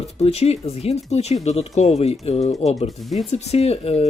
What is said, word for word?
В плечі, згін в плечі, додатковий е, оберт в біцепсі, е,